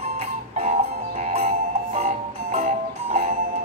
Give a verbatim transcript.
(no speech)